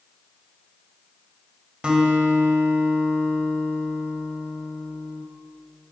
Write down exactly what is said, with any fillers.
(no speech)